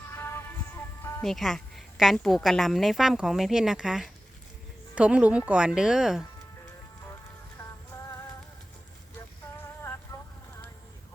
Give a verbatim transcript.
นี่ค่ะการปลูกกะหล่ำในฟาร์มของแม่เพ็ญนะคะถมหลุมก่อนเด้อ